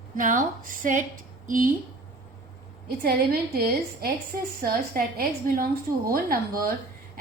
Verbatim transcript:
Now set E. Its element is x is such that x belongs to whole number